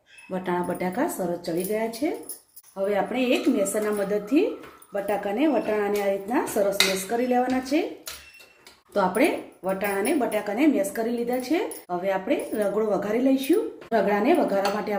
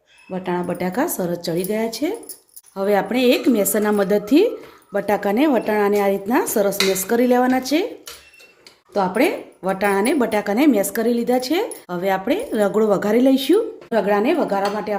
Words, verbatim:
વટાણા બટાકા સરસ ચડી ગયા છે. હવે આપણે એક મેસરના મદદથી બટાકાને વટાણાને આ રીતના સરસ મેશ કરી લેવાના છે. તો આપણે વટાણાને બટાકાને મેશ કરી લીધા છે. હવે આપણે રગડો વઘારી લઈશું. રગડાને વઘારવા માટે